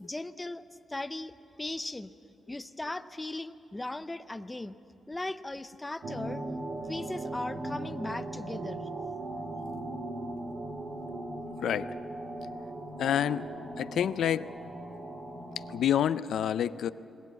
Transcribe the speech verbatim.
Gentle, steady, patient. You start feeling grounded again, like a scattered pieces are coming back together. Right. And I think like beyond uh, like uh,